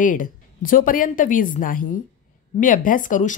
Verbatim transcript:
जोपर्यंत वीज नाही मी अभ्यास करू